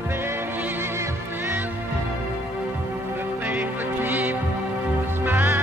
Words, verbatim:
(no speech)